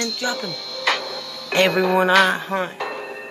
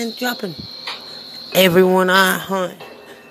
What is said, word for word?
Dropping everyone I hunt.